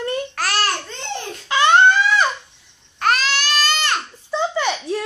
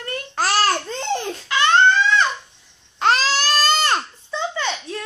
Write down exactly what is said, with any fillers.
Ah! Ah! Stop it! You